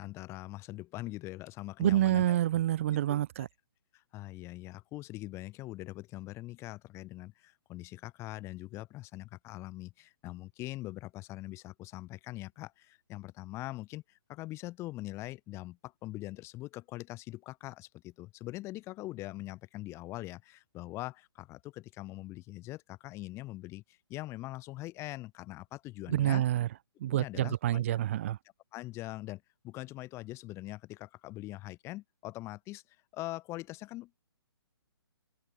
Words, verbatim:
antara masa depan gitu ya Kak, sama kenyamanan dari Bener bener bener gitu. banget, Kak. Ah, iya iya, aku sedikit banyaknya udah dapat gambaran nih Kak, terkait dengan kondisi Kakak dan juga perasaan yang Kakak alami. Nah, mungkin beberapa saran yang bisa aku sampaikan ya Kak. Yang pertama, mungkin Kakak bisa tuh menilai dampak pembelian tersebut ke kualitas hidup Kakak, seperti itu. Sebenarnya tadi Kakak udah menyampaikan di awal ya, bahwa Kakak tuh ketika mau membeli gadget, Kakak inginnya membeli yang memang langsung high end. Karena apa? Tujuannya Bener, buat Tujuannya adalah jangka supaya panjang, heeh. jangka panjang dan bukan cuma itu aja sebenarnya ketika Kakak beli yang high end, otomatis, eee, kualitasnya kan